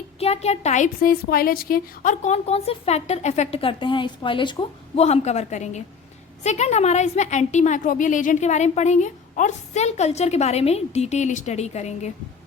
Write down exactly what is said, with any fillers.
क्या क्या टाइप्स हैं स्पॉइलेज के और कौन कौन से फैक्टर अफेक्ट करते हैं स्पॉइलेज को, वो हम कवर करेंगे। सेकंड हमारा इसमें एंटी माइक्रोबियल एजेंट के बारे में पढ़ेंगे और सेल कल्चर के बारे में डिटेल स्टडी करेंगे।